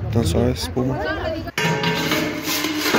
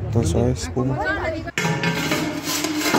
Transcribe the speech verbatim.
Então só espuma.